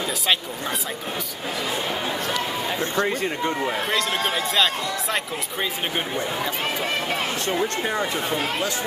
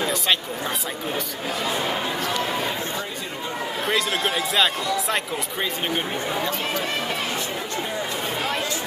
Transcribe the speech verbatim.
They're psychos, not psychos. They're crazy in a good way. Crazy in a good, exactly. Psychos, crazy in a good way. That's what I'm talking about. So which parents are from West